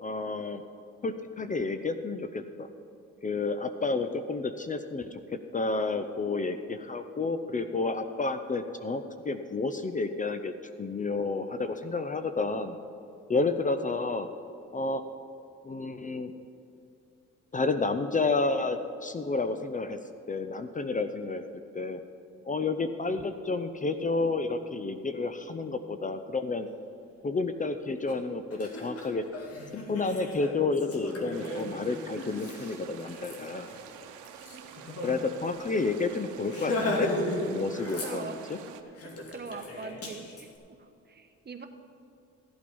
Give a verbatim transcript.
어 솔직하게 얘기했으면 좋겠어. 그 "아빠하고 쪼끔 더 친했으면 좋겠다."고 얘기하고 그리고 아빠한테 정확하게 무엇을 얘기하는 게 중요하다고 생각을 하거든. 예를 들어서 어 음 다른 남자 친구라고 생각을 했을 때 남편이라고 생각했을 때 "어 여기 빨래 좀 개줘." 이렇게 얘기를 하는 것보다 그러면 "조금 있다가 개줘." 하는 것보다 정확하게 "십 분 안에 개줘." 이렇게 얘기하면 더 말을 잘 듣는 편이거든 남자가. 그래서 정확하게 얘기해 주면 좋을 것 같은데 무엇을 요구하는지? 그럼 아빠한테 이바